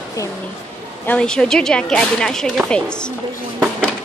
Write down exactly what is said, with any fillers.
family. I only showed your jacket, I did not show your face.